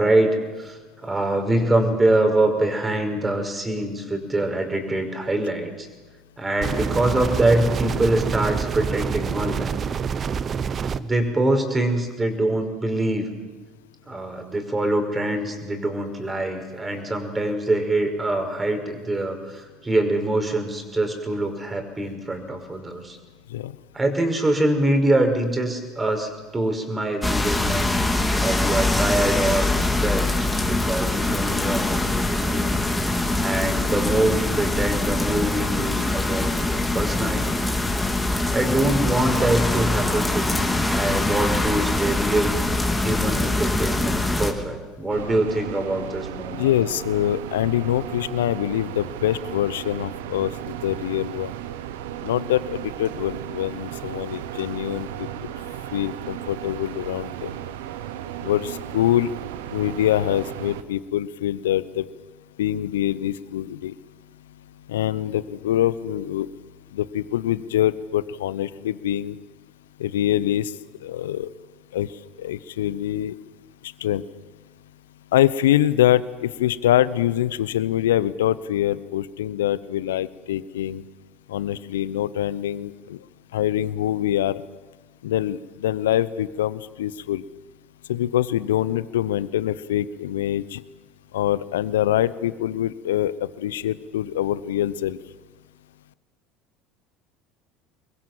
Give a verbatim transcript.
right? Uh, we compare our behind the scenes with their edited highlights, and because of that, people starts pretending online. They post things they don't believe. Uh, they follow trends they don't like, and sometimes they hate, uh, hide their real emotions just to look happy in front of others. So I think social media teaches us to smile even when uh, we are tired or stressed because we don't want to. And the more we pretend, the more we lose our personality. I don't want that to happen to me. I want to stay real even if it is not perfect. What do you think about this more? Yes, uh, and you know, Krishna, I believe the best version of us is the real one, not that edited one. When someone is genuine, people feel comfortable around them. But school media has made people feel that the being real is good, and the people of the people with judge, but honestly, being real is uh, ac- actually strength. I feel that if we start using social media without fear, posting that we like, taking honestly, not hiding, hiding who we are, then then life becomes peaceful. So because we don't need to maintain a fake image, or and the right people will uh, appreciate to our real self.